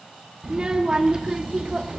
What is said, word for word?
No one, because he got